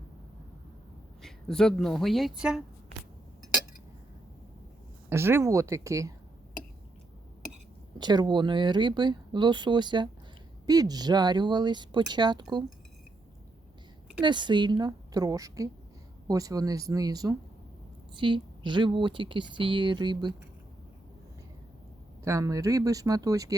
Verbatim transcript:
з одного яйця, животики червоної риби, лосося, піджарювались спочатку, не сильно, трошки. Ось вони знизу, ці животики з цієї риби. Там і риби шматочки.